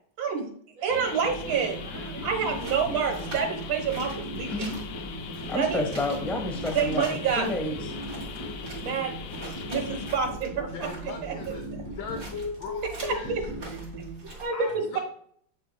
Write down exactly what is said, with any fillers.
I'm, and I'm light-skinned. I have no marks. That explains your mom completely. I'm stressed out. Y'all been stressed out. They money got me. That, Missus Foster. Missus Foster.